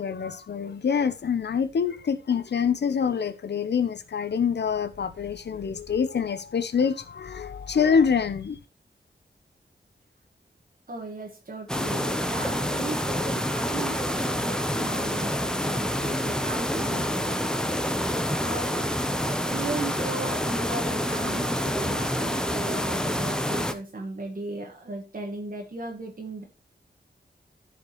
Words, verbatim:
Yes, well, yes, and I think the influences are like really misguiding the population these days, and especially ch- children. Oh, yes, totally. And I have seen influencers posting funny reels where influencers uh, somebody uh, telling that you are getting